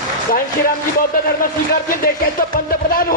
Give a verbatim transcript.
कांशीरामजी बौद्ध धर्म स्वीकारतील देशाचं पंतप्रधान